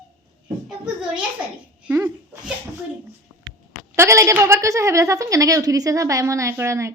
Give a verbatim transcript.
তকে লাগে বাবাক কৈছ হেবলা চাচোন কেনেকৈ উঠি দিছে চা বাই মই নাই কৰা নাই